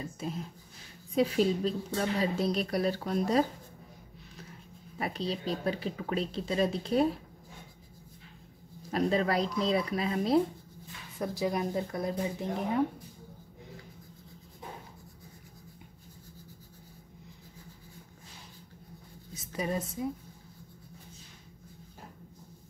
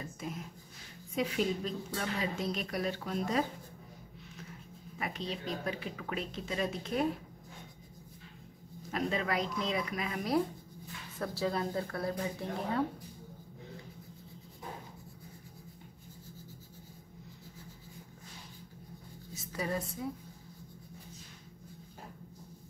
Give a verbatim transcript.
करते हैं, इसे फिल भी पूरा भर देंगे कलर को अंदर ताकि ये पेपर के टुकड़े की तरह दिखे। अंदर वाइट नहीं रखना है हमें, सब जगह अंदर कलर भर देंगे हम। इस तरह से